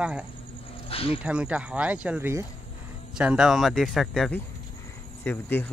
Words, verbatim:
है, मीठा मीठा हवाएं चल रही है। चंदा मामा देख सकते हैं अभी सिर्फ देख